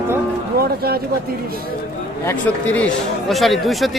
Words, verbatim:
একশো তিরিশ ও সরি দুইশো